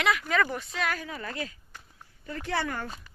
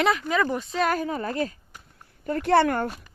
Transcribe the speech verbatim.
हैन मेरो भोस चाहिँ आएन होला के तर के आनु अब